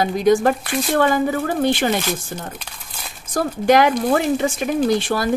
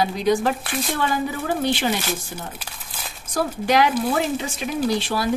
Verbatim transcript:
Videos, but చూసే వాళ్ళందరూ కూడా మీషోనే చూస్తున్నారు. So they are more interested in Meesho.